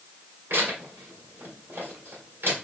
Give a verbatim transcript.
(no speech)